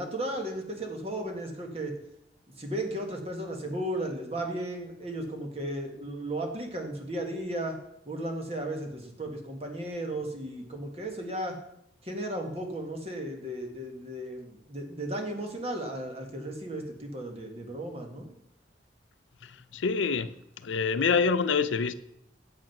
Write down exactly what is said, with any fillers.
Natural, en especial los jóvenes, creo que si ven que otras personas se burlan, les va bien, ellos como que lo aplican en su día a día, burlándose a veces de sus propios compañeros, y como que eso ya genera un poco, no sé, de, de, de, de, de daño emocional al, al que recibe este tipo de, de bromas, ¿no? Sí, eh, mira, yo alguna vez he visto